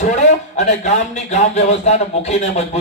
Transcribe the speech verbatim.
છોડે અને ગામની ગામ વ્યવસ્થાને મૂકીને મજબૂત